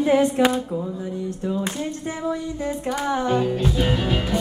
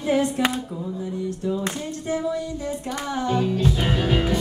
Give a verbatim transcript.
いいですか、こんなに人を信じてもいいんですか。